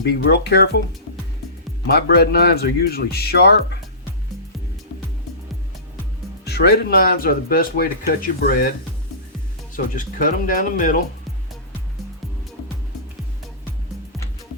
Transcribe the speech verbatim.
Be real careful. My bread knives are usually sharp. Shredded knives are the best way to cut your bread. So just cut them down the middle.